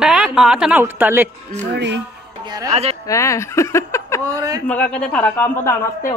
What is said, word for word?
हाथ ना उठता ले और मगा कदे थारा काम पधाना